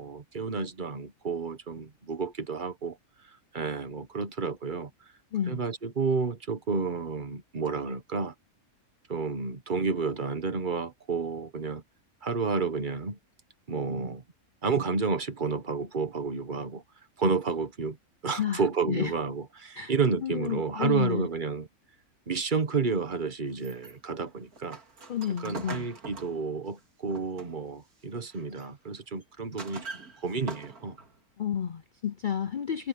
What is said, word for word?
어 개운하지도 않고 좀 무겁기도 하고 예 뭐 그렇더라고요. 그래 네. 가지고 쪼끔 뭐라 그럴까? 좀 동기부여도 안 되는 것 같고 그냥 하루하루 그냥 뭐 아무 감정 없이 본업하고 부업하고 육아하고 본업하고 부육 아 부업하고 네. 육아하고 이런 음 느낌으로 하루하루가 네. 그냥 미션 클리어 하듯이 이제 가다 보니까 어 네. 약간 네. 활기도 없고 뭐 이렇습니다. 그래서 좀 그런 부분이 좀 고민이에요. 어 진짜 힘드시겠